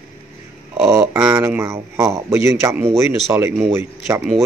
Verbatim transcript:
a nâng màu họ bây giờ chạm muối nó so lại muối chạm muối